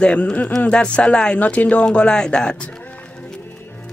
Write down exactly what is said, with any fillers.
them. Mm-mm, that's a lie. Nothing don't go like that.